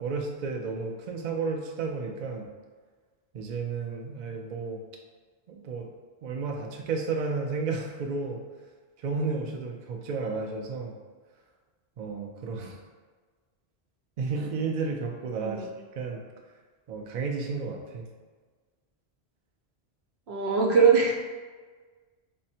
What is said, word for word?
어렸을 때 너무 큰 사고를 치다 보니까 이제는 아이 뭐, 뭐 얼마 다쳤겠어라는 생각으로 병원에 오셔도 걱정을 안 하셔서 어 그런 일들을 겪고 나시니까 어, 강해지신 것 같아. 어, 그러네.